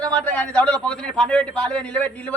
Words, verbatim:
మాట కానీ దవడలో పొగతిని పండు పెట్టి పాలు నిలబెట్టి నిలబెట్టి